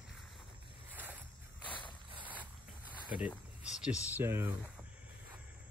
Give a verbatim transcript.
But it's just so